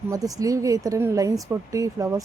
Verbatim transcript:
ಮತ್ತು ಸ್ಲೀವ್ಗೆ ಈ ಥರ ಲೈನ್ಸ್ ಕೊಟ್ಟು ಫ್ಲವರ್ಸ್